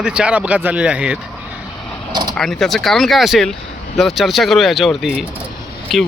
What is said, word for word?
चार अपघात झालेले आहेत आणि त्याचं कारण काय असेल जरा चर्चा करूया याच्यावरती की